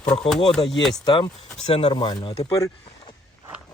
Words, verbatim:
прохолода є, там все нормально. А тепер